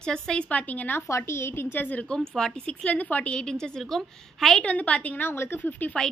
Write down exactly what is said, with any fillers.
Chest size பார்த்தீங்கன்னா forty eight inches இருக்கும், forty சிக்ஸ்லேருந்து forty eight inches இருக்கும். ஹைட் வந்து பார்த்தீங்கன்னா உங்களுக்கு ஃபிஃப்டி ஃபைவ்